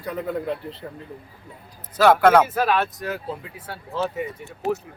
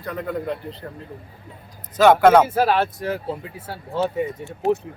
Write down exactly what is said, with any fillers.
अलग अलग राज्यों से हमने लोगों को बुलाया। सर आपका नाम? सर आज कंपटीशन बहुत है, जैसे पोस्ट